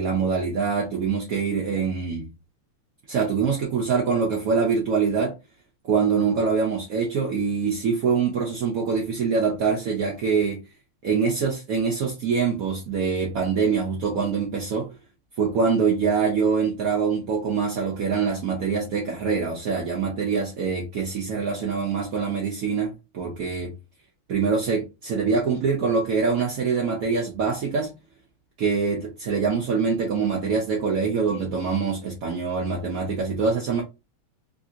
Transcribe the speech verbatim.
la modalidad, tuvimos que ir en, o sea, tuvimos que cursar con lo que fue la virtualidad cuando nunca lo habíamos hecho y sí fue un proceso un poco difícil de adaptarse ya que en esos, en esos tiempos de pandemia, justo cuando empezó, fue cuando ya yo entraba un poco más a lo que eran las materias de carrera, o sea, ya materias eh, que sí se relacionaban más con la medicina, porque primero se, se debía cumplir con lo que era una serie de materias básicas que se le llama usualmente como materias de colegio, donde tomamos español, matemáticas y todas esas,